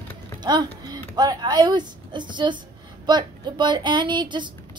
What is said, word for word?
Uh, but I was, it's just, but, but Annie just